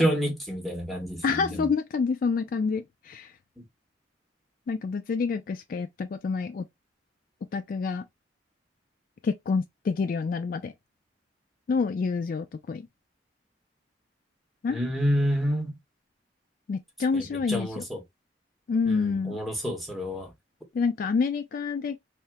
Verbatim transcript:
長日記みたいな感じですね。あ、そんな感じ、そんな感じ。なんか物理学しかやったことないオオタクが結婚できるようになるまでの友情と恋。うーん。めっちゃ面白いんですよ。めっちゃおもろそう。うん。うん、おもろそう、それは。で、なんかアメリカで